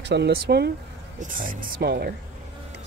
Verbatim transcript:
On this one, it's tiny. Smaller.